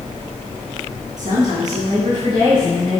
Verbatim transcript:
Sometimes he labored for days in the